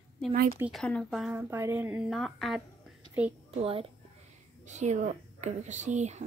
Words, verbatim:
They might be kind of violent, but I did not add fake blood. See, look, we can see